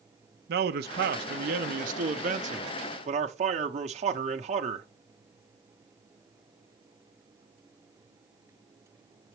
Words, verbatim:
Now it has passed, and the enemy is still advancing, but our fire grows hotter and hotter.